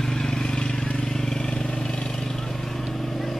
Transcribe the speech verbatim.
(no speech)